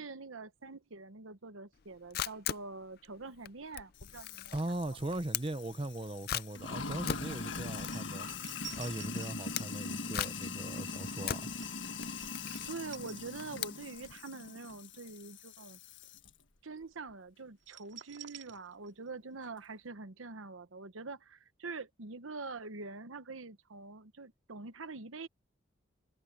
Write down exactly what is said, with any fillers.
是那个《三体》的那个作者写的，叫做《球状闪电》，我不知道你们看过。啊，球状闪电我看过的，我看过的啊，球状闪电也是非常好看的，啊，也是非常好看的一个那个小说啊。对，我觉得我对于他们那种对于这种真相的，就是求知欲啊，我觉得真的还是很震撼我的。我觉得就是一个人，他可以从就等于他的一辈子。